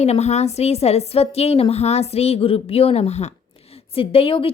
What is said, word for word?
నమః శ్రీ సరస్వత్యై నమః శ్రీ గురుభ్యో నమః. సిద్ధయోగి